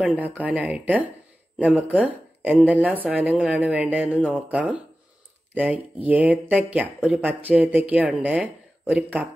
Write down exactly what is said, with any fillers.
ഉണ്ടാക്കാനായിട്ട് നമുക്ക് എന്തെല്ലാം സാധനങ്ങളാണ് വേണ്ടതെന്ന് നോക്കാം. ഏത്തയ്ക്ക, ഒരു പച്ച ഏത്തയ്ക്ക ഉണ്ട്, ഒരു കപ്പ്